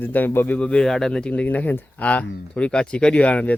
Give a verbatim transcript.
તમે બબે બબે રાડા નજીક નજીક નાખે ને આ થોડીક આછી કર્યું આ બે